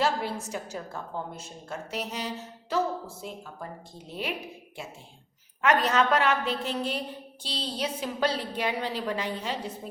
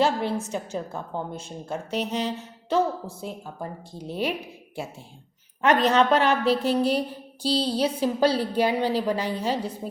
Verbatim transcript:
जब ring structure का formation करते हैं तो उसे अपन कीलेट कहते हैं। अब यहाँ पर आप देखेंगे कि ये सिंपल लिगैंड मैंने बनाई है जिसमें